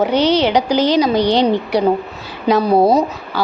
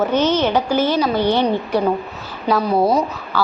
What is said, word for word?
ஒரே இடத்துலையே நம்ம ஏன் நிற்கணும்? நம்ம